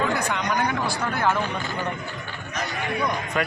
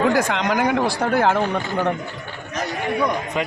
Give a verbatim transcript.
అంటే సామాన్యంగా వస్తాడు ఆడ ఉన్నట్టున్నాడు.